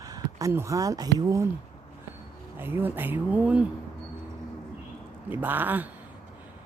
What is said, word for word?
anuhan. Ayun. Ayun, ayun. Diba?